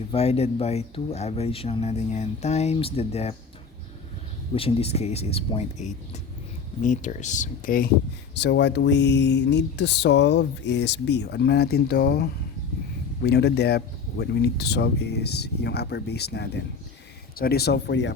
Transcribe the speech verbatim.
divided by two, average lang natin yan, times the depth, which in this case is zero point eight meters. Okay, so what we need to solve is B. Ano na natin to? We know the depth. What we need to solve is yung upper base natin. So this solve for the